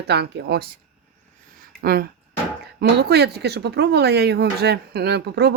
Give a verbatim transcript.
сметанки. Ось. Молоко я тільки що попробувала, я його вже попробувала.